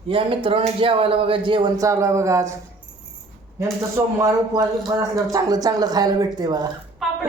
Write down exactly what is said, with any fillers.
या मित्रांनो जेवायला बघा, जेवण चालू आहे बघा. आज यांचा सोमवार उपवास उपवास असल्यावर चांगलं चांगलं खायला भेटते बघा.